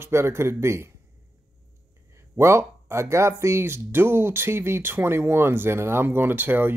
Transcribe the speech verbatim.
better could it be? Well, I got these dual T V twenty-ones in, and I'm going to tell you